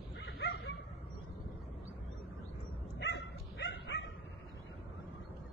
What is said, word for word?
(no speech)